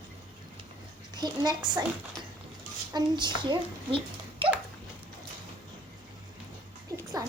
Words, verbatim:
Okay, next side. And here we go. Next one.